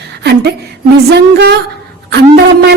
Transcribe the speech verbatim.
అంటే నిజంగా అందరు అమ్మాయిలు